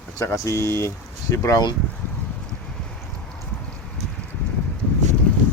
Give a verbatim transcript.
at saka si, si Brown.